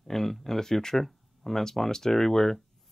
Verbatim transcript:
in, in the future, a men's monastery where